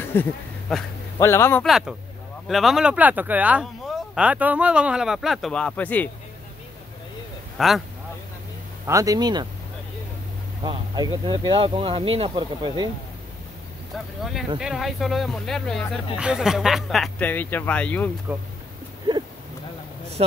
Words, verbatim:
¿O lavamos platos? ¿Lavamos, ¿Lavamos los platos? ¿Ah? ¿Ah? ¿Todos modos vamos a lavar platos? Va, pues sí. ¿Ah? ¿A dónde hay mina? Ah, hay que tener cuidado con esas minas porque pues sí. O sea, frijoles enteros hay solo de molerlo y hacer pupusas de vuelta. Este bicho payunco.